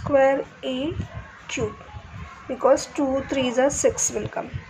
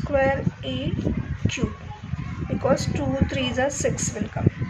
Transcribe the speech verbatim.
square a cube, because two threes are six will come.